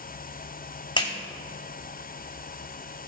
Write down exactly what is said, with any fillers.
(no speech)